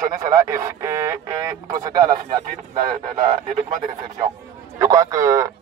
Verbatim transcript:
cela et, et, et procéder à la signature des documents de réception. Je crois que